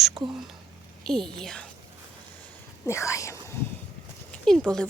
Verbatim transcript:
І є. Нехай. Він поливає.